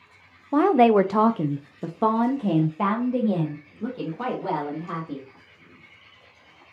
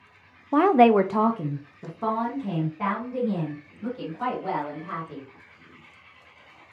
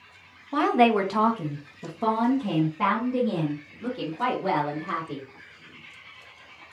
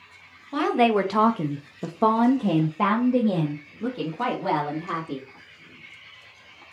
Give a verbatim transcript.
While they were talking, the fawn came bounding in, looking quite well and happy.